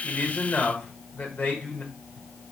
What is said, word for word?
It is enough that they do